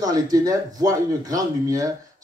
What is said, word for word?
dans les ténèbres voient une grande lumière.